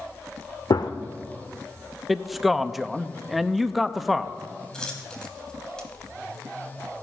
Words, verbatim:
It's gone, John, and you've got the file.